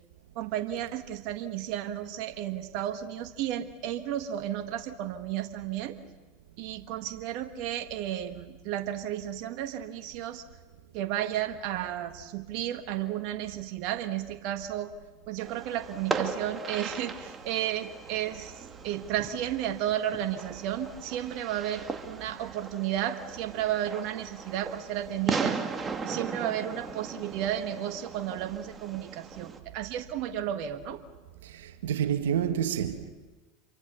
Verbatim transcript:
compañías que están iniciándose en Estados Unidos y en, e incluso en otras economías también. Y considero que eh, la tercerización de servicios que vayan a suplir alguna necesidad, en este caso, pues yo creo que la comunicación eh, eh, es, eh, trasciende a toda la organización. Siempre va a haber una oportunidad, siempre va a haber una necesidad por ser atendida, siempre va a haber una posibilidad de negocio cuando hablamos de comunicación. Así es como yo lo veo, ¿no? Definitivamente sí.